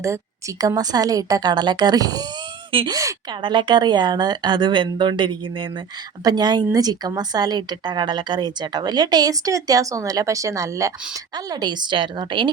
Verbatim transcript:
ഇത് ചിക്കൻ മസാല ഇട്ട കടലക്കറി കടലക്കറിയാണ് അത് വെന്തുകൊണ്ടിരിക്കുന്നതെന്ന്. അപ്പം ഞാൻ ഇന്ന് ചിക്കൻ മസാല ഇട്ടിട്ടാണ് കടലക്കറി വെച്ചേട്ടോ. വലിയ ടേസ്റ്റ് വ്യത്യാസമൊന്നുമില്ല, പക്ഷേ നല്ല നല്ല ടേസ്റ്റായിരുന്നു കേട്ടോ. എനിക്ക്